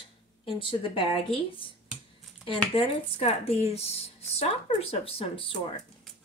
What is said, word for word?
into the baggies. And then it's got these stoppers of some sort.